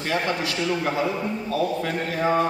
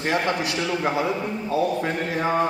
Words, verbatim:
Pferd hat die Stellung gehalten, auch wenn er